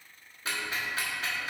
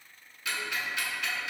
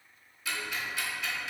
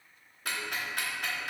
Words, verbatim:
(no speech)